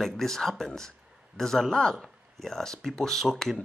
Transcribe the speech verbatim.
like this happens, there's a lull. Yes, people soak in